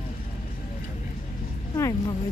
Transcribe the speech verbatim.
Ay, mga